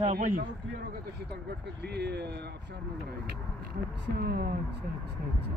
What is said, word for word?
हाँ वही क्लियर होगा तो शेतांगढ़ के लिए आबशार नजर आएगा। अच्छा अच्छा अच्छा अच्छा